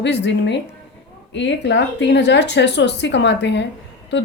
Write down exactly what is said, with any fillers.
चौबीस दिन में एक लाख तीन हज़ार छः सौ अस्सी कमाते हैं